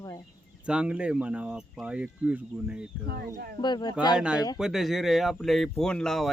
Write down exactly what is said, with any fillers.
चांगले म्हणावं आप्पा, एकवीस गुण आहेत. बरोबर काय नाही, चालतंय. पद्धतशीर आहे आपले फोन लावा